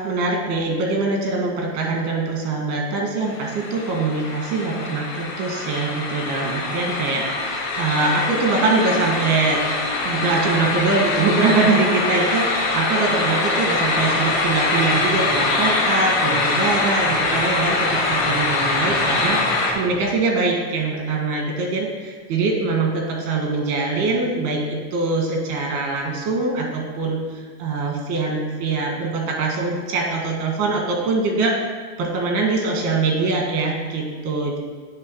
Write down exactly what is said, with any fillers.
Menarik nih, bagaimana cara mempertahankan persahabatan sih yang pasti tuh komunikasi nggak pernah putus ya gitu dalam artian kayak eee, aku tuh bahkan udah sampai nggak cuma aku doang gitu beberapa dari kita itu aku atau temen aku tuh udah sampai sempet pindah-pindah juga keluar kota, keluar negara gitu karena biar tetap berteman dengan baik karena komunikasinya baik yang pertama gitu dan jadi memang tetap selalu menjalin baik itu secara langsung ataupun eee, via via berkontak langsung chat atau telepon ataupun juga pertemanan di sosial media ya gitu.